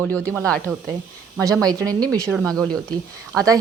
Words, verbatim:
मागवली होती मला आठवते, माझ्या मैत्रिणींनी मिशोवरून मागवली होती. आता